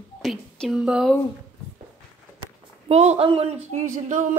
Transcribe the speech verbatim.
Big Timbo. Well, I'm going to use a little